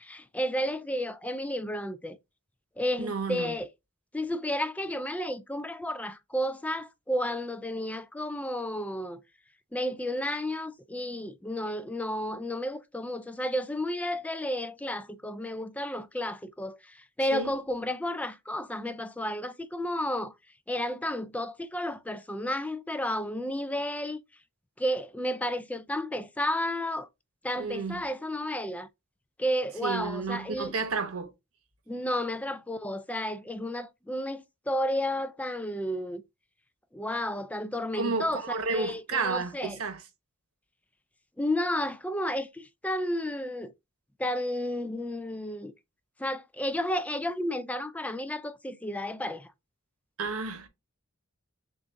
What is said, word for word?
Ese lo escribió Emily Bronte. No, no. Este, si supieras que yo me leí Cumbres Borrascosas cuando tenía como veintiún años y no, no, no me gustó mucho. O sea, yo soy muy de, de leer clásicos, me gustan los clásicos, pero con Sí. Cumbres Borrascosas me pasó algo así como eran tan tóxicos los personajes, pero a un nivel que me pareció tan pesado, tan Mm, pesada esa novela, que sí, wow, no, o no, sea, no te atrapó. no me atrapó, o sea, es es una, una historia tan, wow, tan Como, como tormentosa que, que no rebuscada, sé. quizás. No, es como, es que es tan, tan, o sea, ellos, ellos inventaron para mí la toxicidad de pareja. Ah,